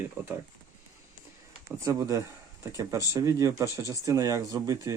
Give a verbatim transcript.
Отак. Оце буде таке перше відео, перша частина, як зробити